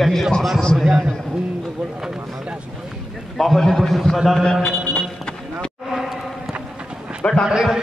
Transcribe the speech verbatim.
Bapak